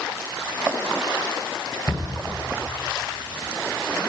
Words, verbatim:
(no speech)